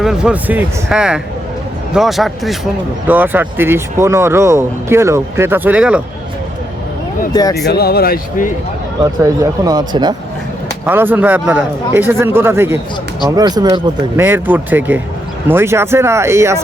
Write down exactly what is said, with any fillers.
seven four six হ্যাঁ দশ আটত্রিশ পনেরো দশ আটত্রিশ পনেরো কি হলো ক্রেতা চলে গেল আবার আসবি আচ্ছা এই যে এখনো আছে না ভালো আছেন ভাই আপনারা এসেছেন কোথা থেকে আমরা আসছি মেহেরপুর থেকে মেহেরপুর থেকে মহিষ আছে না এই